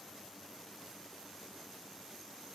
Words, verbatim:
(no speech)